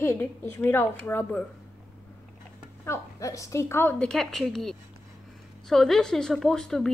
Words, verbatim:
head is made out of rubber. Now let's take out the capture gear. So this is supposed to be